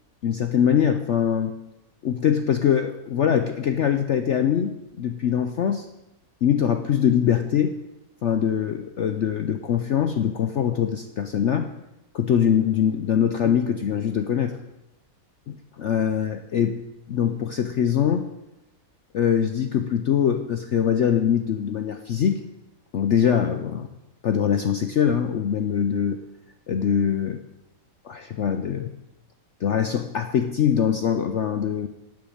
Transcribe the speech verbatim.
d'une certaine manière. Enfin, ou peut-être parce que, voilà, quelqu'un avec qui tu as été ami depuis l'enfance, limite, tu auras plus de liberté, enfin, de, de, de confiance ou de confort autour de cette personne-là qu'autour d'une, d'une, d'un autre ami que tu viens juste de connaître. Euh, et donc, pour cette raison, euh, je dis que plutôt, ça serait, on va dire, des limites de, de manière physique. Donc, déjà, euh, pas de relation sexuelle, hein, ou même de, de, je sais pas, de, de relations affectives dans le sens, enfin, de,